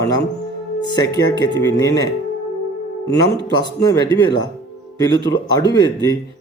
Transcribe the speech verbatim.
නම් සැකයක් ඇති වෙන්නේ නැහැ. නමුත් ප්‍රශ්න වැඩි වෙලා පිළිතුරු අඩු වෙද්දී